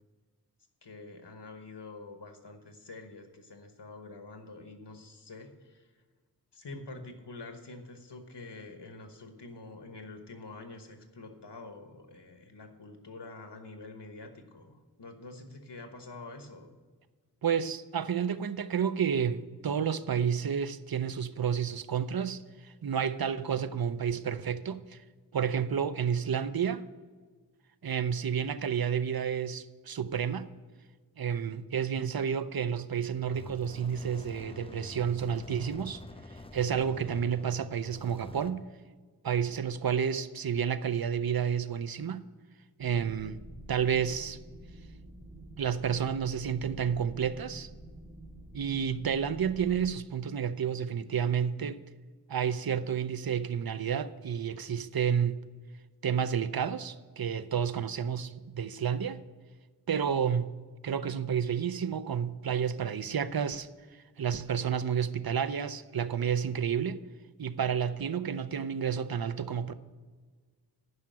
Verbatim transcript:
que han habido bastantes series que se han estado grabando y no sé si en particular sientes tú que en los últimos, en el último año se ha explotado eh, la cultura a nivel mediático. ¿No, no sientes que ha pasado eso? Pues a final de cuentas creo que todos los países tienen sus pros y sus contras. No hay tal cosa como un país perfecto. Por ejemplo, en Islandia, em, si bien la calidad de vida es suprema, em, es bien sabido que en los países nórdicos los índices de depresión son altísimos. Es algo que también le pasa a países como Japón, países en los cuales si bien la calidad de vida es buenísima, em, tal vez las personas no se sienten tan completas. Y Tailandia tiene sus puntos negativos definitivamente. Hay cierto índice de criminalidad y existen temas delicados que todos conocemos de Islandia, pero creo que es un país bellísimo, con playas paradisíacas, las personas muy hospitalarias, la comida es increíble y para el latino que no tiene un ingreso tan alto como